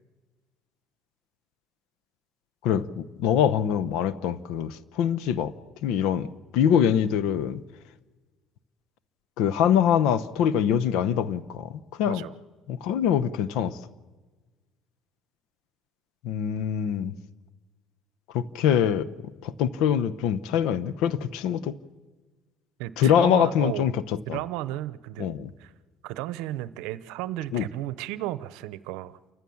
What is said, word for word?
그래, 너가 방금 말했던 그 스폰지밥, 팀이 이런 미국 애니들은 그 하나하나 스토리가 이어진 게 아니다 보니까 그냥 맞아. 뭐 가볍게 보기 괜찮았어. 음, 그렇게 봤던 프로그램들은 좀 차이가 있네. 그래도 겹치는 것도 근데 드라마 드라마, 같은 건 좀 어, 겹쳤다. 드라마는 근데 어, 그 당시에는 대- 사람들이 뭐, 대부분 티비만 봤으니까